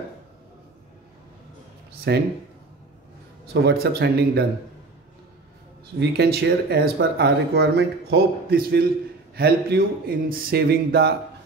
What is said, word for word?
Send. So WhatsApp sending done. So we can share as per our requirement. Hope this will help you in saving the